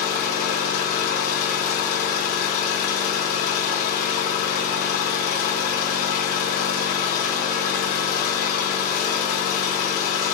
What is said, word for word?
(no speech)